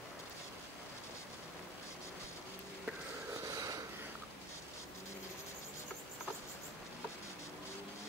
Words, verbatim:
(no speech)